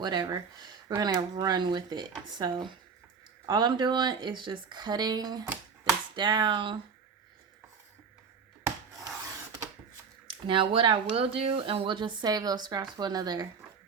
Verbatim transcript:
whatever. We're going to run with it. So all I'm doing is just cutting this down. Now what I will do, and we'll just save those scraps for another